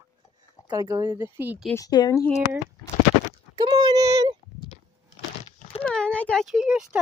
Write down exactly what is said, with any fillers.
Gotta go to the feed dish down here. Good morning. Come on, I got you your stuff.